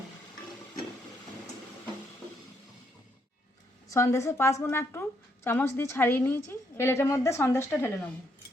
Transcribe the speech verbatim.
সন্দেশের পাঁচগুলো একটু চামচ দিয়ে ছাড়িয়ে নিয়েছি, প্লেটের মধ্যে সন্দেশটা ঢেলে নেব।